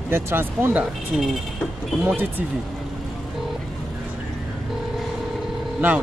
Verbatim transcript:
the transponder to multi T V. Now